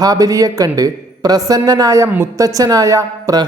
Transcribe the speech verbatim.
മഹാബലിയെ കണ്ട് പ്രസന്നനായ മുത്തച്ഛനായ